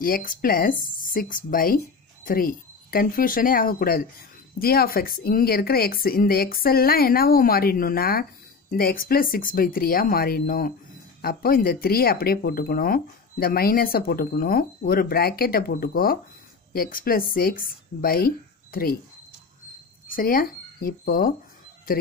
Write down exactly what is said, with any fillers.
x plus six by three. Confusion ஏ ஆகக்கூடாது. g of x இங்க இருக்கிற x இந்த x எல்லாம் என்னவோ மாறிடணும்னா இந்த x plus six by three ஆ மாறிடணும். அப்போ இந்த three அப்படியே போட்டுக்கணும். இந்த மைனஸை போட்டுக்கணும். ஒரு பிராக்கெட்டை போட்டுக்கோ. x plus six by three. சரியா? இப்போ